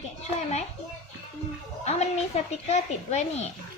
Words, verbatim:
แกะช่วยไหมอ๋อมันมีสติกเกอร์ติดด้วยนี่